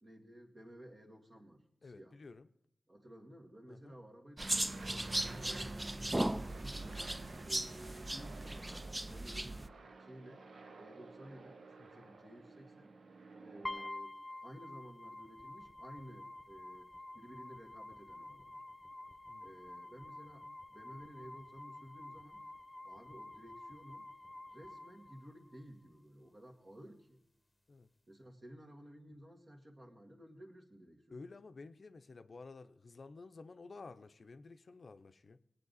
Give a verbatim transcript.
neydi? B M W E doksan var. Evet siyah. Biliyorum. Hatırladın değil mi? Ben mesela o arabayı... Şeyle, E doksan ile C yüz seksen e, aynı zamanlarda üretilmiş, aynı e, birbiriyle rekabet eden arabalar. E, ben mesela B M W'nin E doksanını sürdüğüm zaman abi o direksiyonu resmen hidrolik değil gibi böyle. O kadar ağır ki. Evet. Mesela senin arabanı bindiğim zaman serçe parmağıyla döndürebilirsin direksiyonu. Öyle ama benimki de mesela bu aralar hızlandığım zaman o da ağırlaşıyor. Benim direksiyonum da ağırlaşıyor.